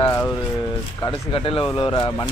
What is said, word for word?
ஒரு கடைசி கட்டையில் உள்ள ஒரு மண்